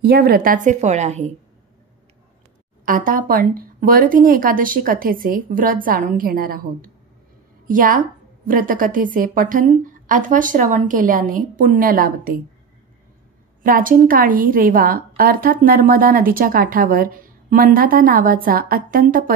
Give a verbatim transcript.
या व्रताचे फळ आहे। आता आपण वरुथिनी एकादशी कथेचे व्रत जाणून घेणार आहोत। या व्रतकथेचे पठन अथवा श्रवण केल्याने पुण्य लाभते। प्राचीन काळी रेवा अर्थात नर्मदा नदीच्या काठावर मंधाता नावाचा अत्यंत